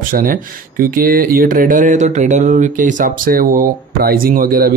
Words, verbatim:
option है, क्योंकि ये ट्रेडर है तो ट्रेडर के हिसाब से वो प्राइसिंग वगैरह भी